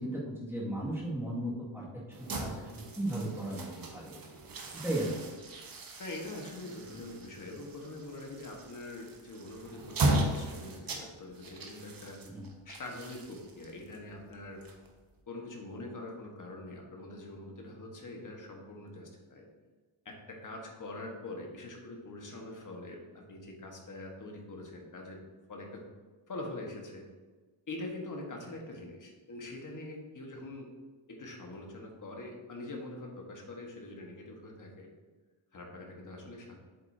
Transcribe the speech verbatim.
চিন্তা করছি যে মানুষের মন মতো পারফেকশন কাজ কীভাবে করা যেতে পারে, এটাই আর কি। হ্যাঁ, এটা আসলে বিষয়। এবং প্রথমে বলে রাখি, আপনার যে অনুভূতি একটা স্বাভাবিক প্রক্রিয়া, এটা নিয়ে আপনার কোনো কিছু মনে করার কোনো কারণ নেই। আপনার মধ্যে যে অনুভূতিটা হচ্ছে এটা সম্পূর্ণ জাস্টিফাইড। একটা কাজ করার পরে, বিশেষ করে পরিশ্রমের ফলে আপনি যে কাজটা তৈরি করেছেন, কাজের ফলে একটা ফলাফল এসেছে, এইটা কিন্তু অনেক কাছের একটা জিনিস। এবং সেটা নিয়ে কেউ যখন একটু সমালোচনা করে বা নিজের মনোভাব প্রকাশ করে, সেটা যদি নেগেটিভ হয়ে থাকে, খারাপ লাগাটা কিন্তু আসলেই স্বাভাবিক।